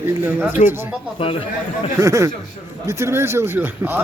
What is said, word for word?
İlla vazgeçecek. Bitirmeye çalışıyor.